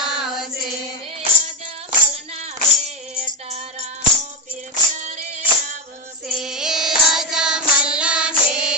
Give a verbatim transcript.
આવશે અજમલના બેટા રામો પીર ક્યારે આવશે